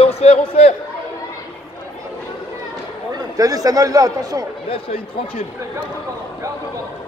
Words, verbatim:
On serre, on serre. T'as dit, ça n'aille là, attention. Laisse Saïd tranquille.